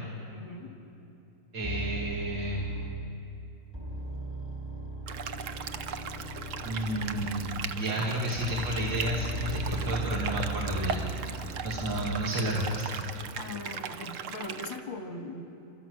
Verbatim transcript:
Eh... Mm, ya creo que sí tengo la idea, sí, no sé qué fue, pero no me acuerdo de... Pues no, no sé la respuesta.